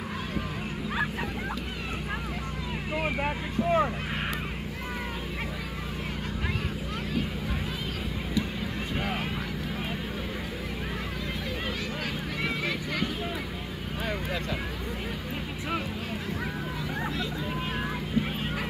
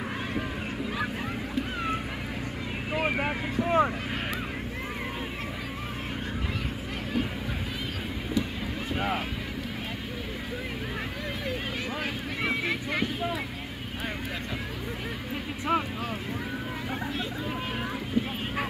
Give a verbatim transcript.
Going back and forth. Good job. That's up.